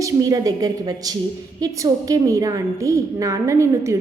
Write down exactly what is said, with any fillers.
మీరా దగ్గరికి వచ్చి, it's okay Meera aunty, నాన్న నిన్ను తిడు